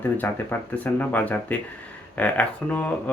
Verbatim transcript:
যেতে পারতেছেন না বা যাতে এখনও